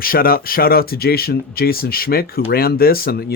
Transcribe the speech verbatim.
shout out shout out to Jason Jason Schmick, who ran this, and you